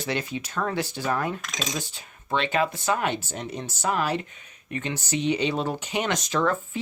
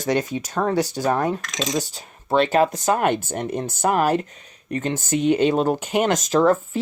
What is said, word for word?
that if you turn this design, it'll just break out the sides, and inside you can see a little canister of fuel.